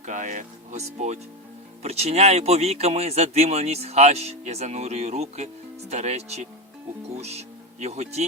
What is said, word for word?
Кає Господь. Причиняю повіками задимленість хащ, я занурюю руки старечі у кущ. Його тінь